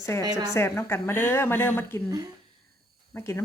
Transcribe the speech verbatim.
แซ่บแซ่บน้ำกันมาเด้อมาเด้อมากินมากิน